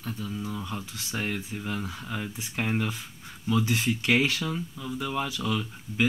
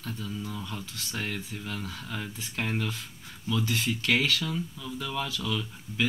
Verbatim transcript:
I don't know how to say it even, uh, this kind of modification of the watch or